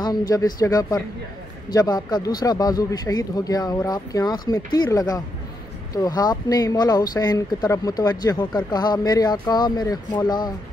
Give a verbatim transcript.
हम जब इस जगह पर जब आपका दूसरा बाजू भी शहीद हो गया और आपकी आँख में तीर लगा तो आपने मौला हुसैन की तरफ मुतवज्जे होकर कहा, मेरे आका, मेरे मौला,